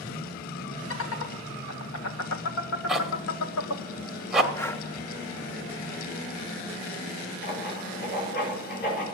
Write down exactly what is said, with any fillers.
(no speech)